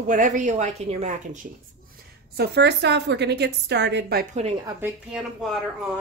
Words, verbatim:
whatever you like in your mac and cheese. So first off, we're going to get started by putting a big pan of water on.